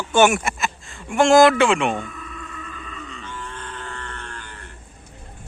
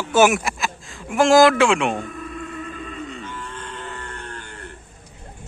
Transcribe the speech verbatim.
Kong. Mengodo no.